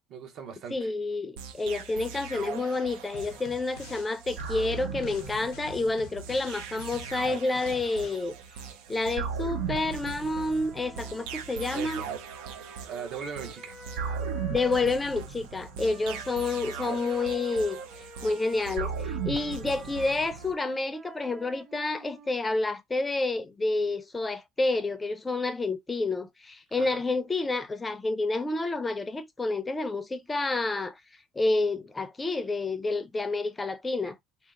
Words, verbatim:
Me gustan bastante. Sí, ellas tienen canciones muy bonitas. Ellas tienen una que se llama Te quiero, que me encanta. Y bueno, creo que la más famosa es la de la de Superman. Esa, ¿cómo es que se llama? Uh, Devuélveme a mi chica. Devuélveme a mi chica. Ellos son, son muy, muy geniales. Y de aquí de Sudamérica, por ejemplo, ahorita este, hablaste de, de Soda Stereo, que ellos son argentinos. En Argentina, o sea, Argentina es uno de los mayores exponentes de música eh, aquí, de, de, de América Latina.